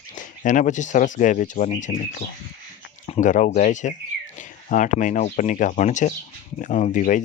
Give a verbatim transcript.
એના પછી સરસ ગાય વેચવાની છે મિત્રો. ગરાઉ ગાય છે, આઠ મહિના ઉપરની ગાભણ છે, વિવાઈ